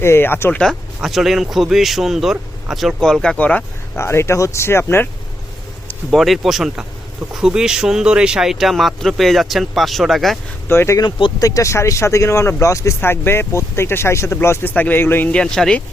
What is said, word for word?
এই আঁচলটা আঁচলটা কিন্তু খুবই সুন্দর, আঁচল কলকা করা। আর এটা হচ্ছে আপনার বডির পোষণটা, তো খুবই সুন্দর। এই শাড়িটা মাত্র পেয়ে যাচ্ছেন পাঁচশো টাকায়। তো এটা কিন্তু প্রত্যেকটা শাড়ির সাথে কিন্তু আমরা ব্লাউজ পিস থাকবে, প্রত্যেকটা শাড়ির সাথে ব্লাউজ পিস থাকবে। এগুলো ইন্ডিয়ান শাড়ি।